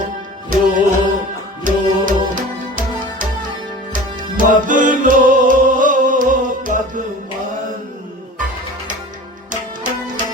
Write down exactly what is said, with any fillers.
मधलो